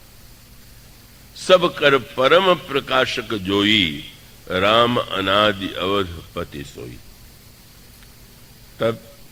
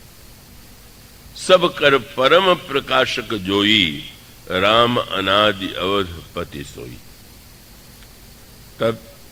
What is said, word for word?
सब कर परम प्रकाशक जोई, राम अनादि अवध पति सोई। तब